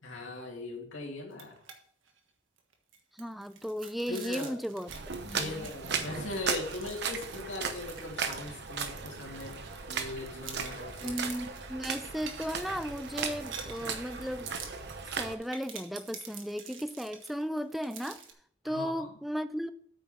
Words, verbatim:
हाँ ये उनका ही है ना। हाँ तो ये ये मुझे बहुत वैसे तुम्हें किस प्रकार के मतलब साइंस पसंद है? वैसे तो ना मुझे मतलब सैड वाले ज़्यादा पसंद है, क्योंकि सैड सॉन्ग होते हैं ना तो मतलब